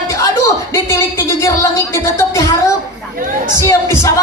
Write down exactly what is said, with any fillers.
Aduh, ditilik di geger langit ditetep diharap. Siap disama